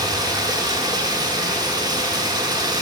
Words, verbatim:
(no speech)